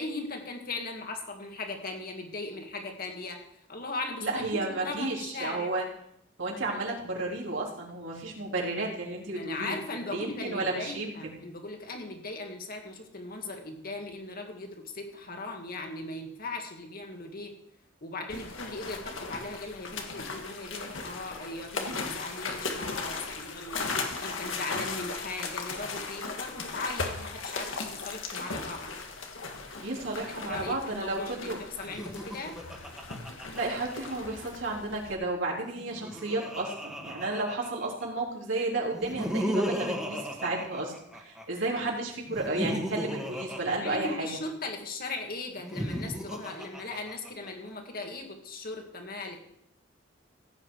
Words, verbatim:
يمكن كان فعلا معصب من حاجه تانية، متضايق من حاجه تانية، الله اعلم. بس لا هي ما فيش، هو هو انت عماله تبرري له اصلا، هو ما فيش مبررات يعني انت بتقولي. انا عارفه ان يمكن ولا مش يمكن. بقول لك انا متضايقه من ساعه ما شفت المنظر قدامي، ان راجل يضرب ست، حرام يعني، ما ينفعش اللي بيعملوا ده. وبعدين الكل اجى يطبطب عليها قال لها يا بنتي يا بنتي يا بنتي كان زعلان من حاجه، الراجل ايه الراجل عايز ما حدش عارف يصالحهم على بعض. يصالحهم على بعض؟ انا لو كنت بيحصل عندكم كده؟ لا يا حبيبتي ما بيحصلش عندنا كده، وبعدين هي شخصيات اصلا، يعني انا لو حصل اصلا موقف زي ده قدامي هتلاقيني ببلغ البوليس في ساعتها اصلا. ازاي ما حدش فيكم يعني كلم البوليس ولا قال له اي حاجه؟ الشرطه اللي في الشارع ايه ده؟ لما الناس لما لقى الناس كده ملمومه كده، ايه قلت الشرطه مالك؟